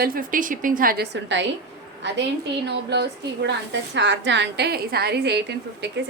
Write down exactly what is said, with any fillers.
Twelve fifty shipping charges ఉంటాయి. అదేంటి no బ్లౌజ్కి కూడా అంత ఛార్జా అంటే ఈ శారీస్ ఎయిటీన్ ఫిఫ్టీకి